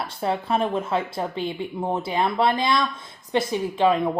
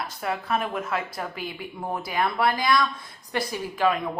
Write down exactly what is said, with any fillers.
So I kind of would hope to be a bit more down by now, especially with going away.